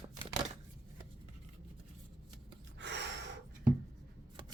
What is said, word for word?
(no speech)